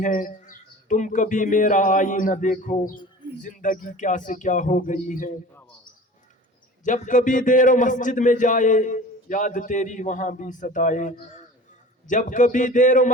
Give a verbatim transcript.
है। तुम कभी मेरा आईना देखो, जिंदगी क्या से क्या हो गई है। जब कभी देर मस्जिद में जाए, याद तेरी वहां भी सताए। जब कभी देर